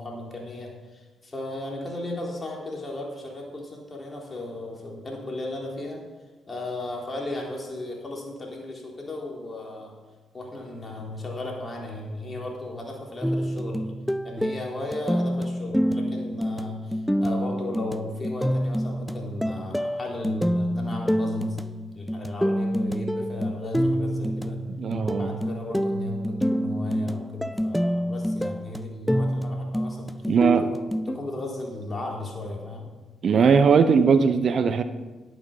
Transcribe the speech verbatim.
مجانية. فيعني كذا ليا كذا صاحب كده شغال في شركات كول سنتر هنا في في مكان الكلية اللي أنا فيها. آه فقال لي يعني بس خلص أنت الإنجليش وكده و- وإحنا ن- نشغلك معانا. يعني هي برضه هدفها في الآخر الشغل، يعني هي هواية هدفها الشغل. لكن آه آه برضه لو في هواية تانية مثلا ممكن آه، أحلل إن أنا أعمل بازلز العربي يبقى فيها ألغاز وحاجات زي كده. اه بعتبرها برضه إن هي ممكن تكون هواية أو كده. فبس يعني هي دي الهوايات اللي أنا بحبها مثلا، ما تكون تكون بتغذي العقل شوية، فاهم؟ ما هي هواية البازلز دي حاجة حلوة.